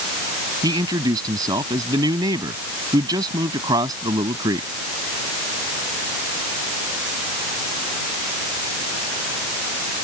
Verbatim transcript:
He introduced himself as the new neighbor who just moved across the little creek.